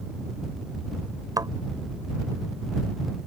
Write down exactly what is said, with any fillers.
(no speech)